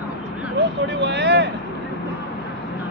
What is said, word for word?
थोड़ी हुआ है।